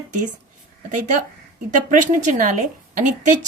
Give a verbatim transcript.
तीस. आता इथं इथं प्रश्नचिन्ह आले आणि ते